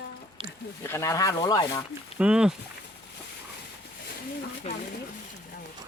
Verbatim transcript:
ขนาดห้าโลร้อยนะอืม